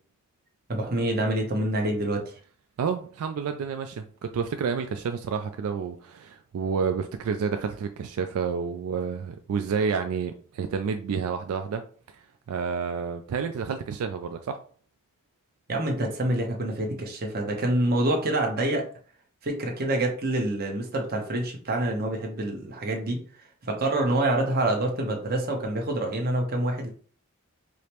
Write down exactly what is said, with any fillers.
ابو حميد عامل ايه؟ طمنا عليك دلوقتي. اهو الحمد لله الدنيا ماشيه. كنت بفتكر ايام الكشافه صراحه كده و... وبفتكر ازاي دخلت في الكشافه و... وازاي يعني اهتميت بيها واحده واحده. أه... بتهيألي انت دخلت كشافه برضك صح؟ يا عم انت هتسمي اللي احنا كنا فيها دي كشافه؟ ده كان موضوع كده على الضيق. فكره كده جت للمستر بتاع الفرنش بتاعنا لان هو بيحب الحاجات دي، فقرر ان هو يعرضها على اداره المدرسه وكان بياخد راينا انا وكام واحد